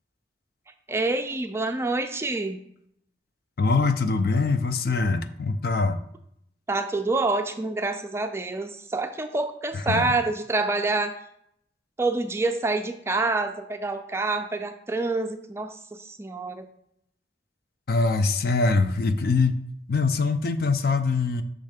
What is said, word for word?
Ei, boa noite. Oi, tudo bem? E você? Como tá? Tá tudo ótimo, graças a Deus. Só que um pouco cansada de trabalhar todo dia, sair de casa, pegar o carro, pegar trânsito. Nossa Senhora. Ai, sério. E, e, meu, você não tem pensado em